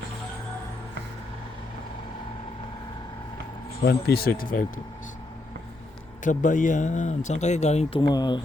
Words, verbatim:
one piece thirty-five pesos. Kabayan. Saan kaya galing itong mga